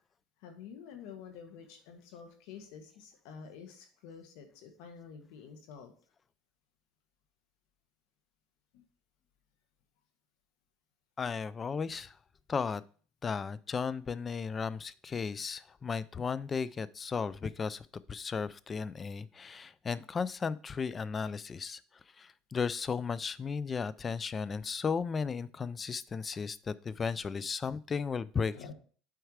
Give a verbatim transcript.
Have you ever wondered which unsolved cases uh, is closest to finally being solved? I've always thought the John Benet Ramsey case might one day get solved because of the preserved D N A and constant reanalysis. There's so much media attention and so many inconsistencies that eventually something will break